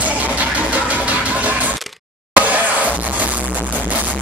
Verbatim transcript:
(no speech)